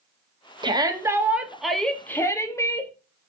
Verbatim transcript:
Ten dollars? Are you kidding me?